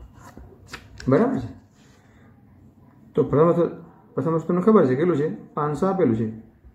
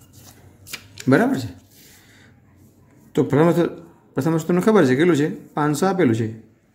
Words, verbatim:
બરાબર છે. તો પ્રથમ પ્રથમ વસ્તુનું ખબર છે કેટલું છે પાંચસો આપેલું છે